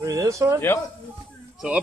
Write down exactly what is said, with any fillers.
This one? Yep. So up